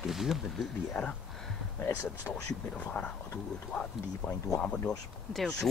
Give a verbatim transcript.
Jeg ved, om den ved, vi er der. Men altså, den står syv meter fra dig, og du, du har den lige bringet. Du rammer den også. Det er okay.